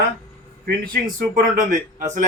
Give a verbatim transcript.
Finishing super ఉంటుంది అసలు.